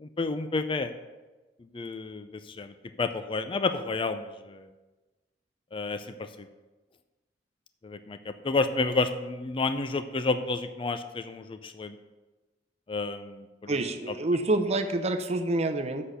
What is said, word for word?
Um, P- um P V E de, desse género. Tipo Battle Royale. Não é Battle Royale, mas eh, eh, é assim parecido. Para ver como é que é. Porque eu gosto mesmo, eu gosto. Não há nenhum jogo que eu jogo deles e que não acho que seja um jogo excelente. Ahm, por Pois, isso, top. os jogos like Dark Souls, nomeadamente.